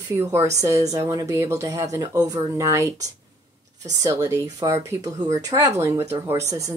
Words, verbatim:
few horses. I want to be able to have an overnight facility for people who are traveling with their horses. And